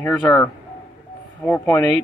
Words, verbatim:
Here's our four point eight